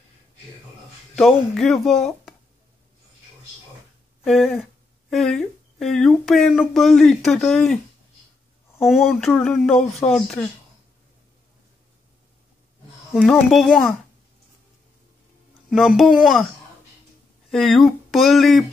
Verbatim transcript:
Don't give up. Hey, hey, hey, you paying the bully today? I want you to know something. Number one. Number one. Hey, you bully.